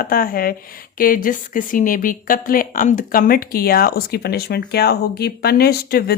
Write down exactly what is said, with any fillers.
पता है कि जिस किसी ने भी कत्ले अम्द कमिट किया उसकी पनिशमेंट क्या होगी, पनिश्ड विद